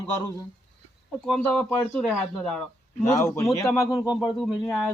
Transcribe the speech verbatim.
કરું છું કોમ તો પડતું રહે હાથ નો દાડો હું તમાકુ કોમ પડતું મિલી